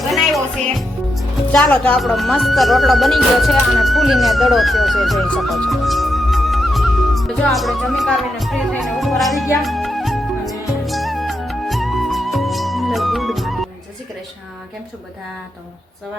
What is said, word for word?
બનાવ્યો છે. ચાલો તો આપણો મસ્ત રોટલો બની ગયો છે અને ફૂલીને દડો થયો છે, જોઈ શકો છો. જો આપણે જમી કાઢીને ફ્રી થઈને ઉપર આવી ગયા અને ગુડ મોર્નિંગ, જય શ્રી કૃષ્ણ. કેમ છો બધા? તો સવાર